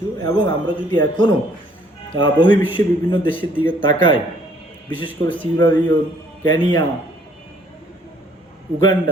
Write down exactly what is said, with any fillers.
এবং আমরা যদি এখনও বহির্বিশ্বের বিভিন্ন দেশের দিকে তাকাই, বিশেষ করে সিয়েরা লিওন, কেনিয়া, উগান্ডা,